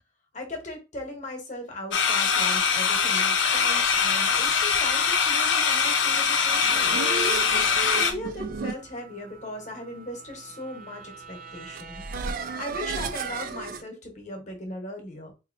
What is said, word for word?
I kept it telling myself I would start once everything makes sense, and instead trying to clearly understood it the first time. Failure then felt heavier because I had invested so much expectation. I wish I had allowed myself to be a beginner earlier.